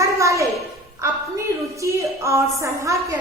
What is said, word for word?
घर वाले अपनी रुचि और सलाह के